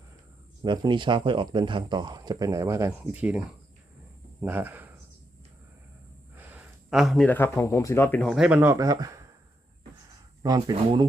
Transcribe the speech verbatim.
แล้วพรุ่งนี้เช้าค่อยออกเดินทางต่อจะไปไหนว่ากันอีกทีหนึ่งนะฮะอ้าวนี่แหละครับของผมสีนอนเป็นของไทยบ้านนอกนะครับนอนเป็นหมูนุ่ง